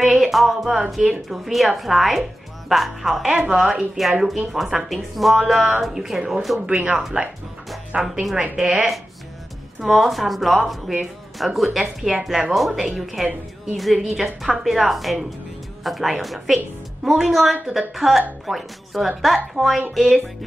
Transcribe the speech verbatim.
it all over again to reapply. But however, if you are looking for something smaller, you can also bring out like something like that. Small sunblock with a good S P F level that you can easily just pump it out and apply on your face. Moving on to the third point. So the third point is